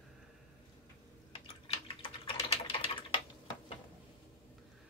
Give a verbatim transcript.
(no speech)